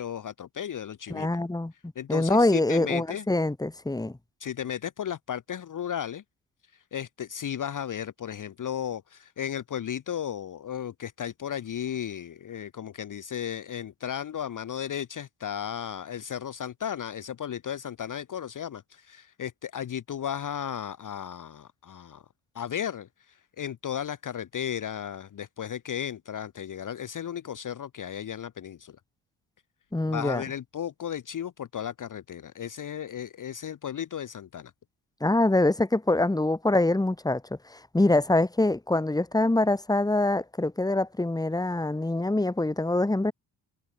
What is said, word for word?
los atropellos, de los chivitos. Claro. Eh, Entonces, no, y si te eh, un metes, accidente, sí. si te metes por las partes rurales, este, sí vas a ver, por ejemplo, en el pueblito eh, que está ahí por allí, eh, como quien dice, entrando a mano derecha está el Cerro Santana, ese pueblito de Santana de Coro se llama. Este, allí tú vas a, a- a- a ver en todas las carreteras, después de que entras, antes de llegar al- ese es el único cerro que hay allá en la península. Mm, Vas a ver ya. el poco de chivos por toda la carretera. Ese, es- e- ese es el pueblito de Santana. Ah, debe ser que por- anduvo por ahí el muchacho. Mira, sabes que cuando yo estaba embarazada, creo que de la primera niña mía, pues yo tengo dos hembras,